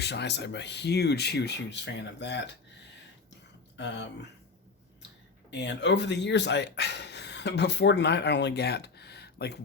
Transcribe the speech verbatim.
Nice. I'm a huge, huge, huge fan of that. Um, and over the years, I before tonight, I only got like